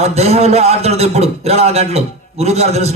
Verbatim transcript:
దేహంలో ఆడుతాడు ఎప్పుడు ఇరవై నాలుగు గంటలు గురువు గారు తెలుసు.